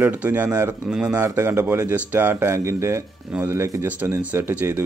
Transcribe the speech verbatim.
എടുത്തു ഞാൻ നേരത്തെ നിങ്ങൾ നേരത്തെ കണ്ട പോലെ ജസ്റ്റ് ആ ടാങ്കിൻ്റെ നോസിലേക്ക് ജസ്റ്റ് ഒന്ന് ഇൻസേർട്ട് ചെയ്തു